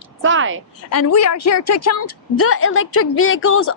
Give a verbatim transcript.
Zai, and we are here to count the electric vehicles